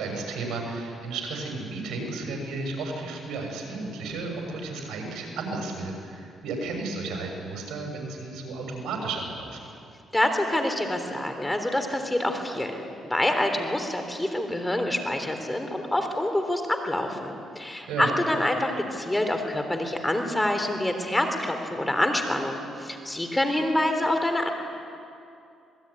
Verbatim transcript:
Kleines Thema. In stressigen Meetings reagiere ich oft wie früher als Jugendliche, obwohl ich es eigentlich anders will. Wie erkenne ich solche alten Muster, wenn sie so automatisch ablaufen? Dazu kann ich dir was sagen. Also das passiert auch vielen, weil alte Muster tief im Gehirn gespeichert sind und oft unbewusst ablaufen. Achte Ja. dann einfach gezielt auf körperliche Anzeichen wie jetzt Herzklopfen oder Anspannung. Sie können Hinweise auf deine